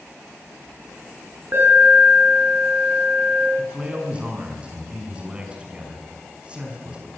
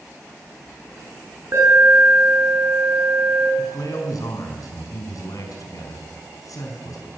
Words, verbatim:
He flailed his arms and beat his legs together. Seth looked